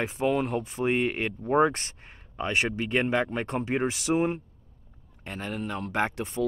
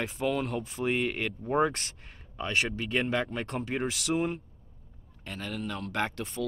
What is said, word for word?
my phone. Hopefully it works. I should begin back my computer soon, and then I'm back to full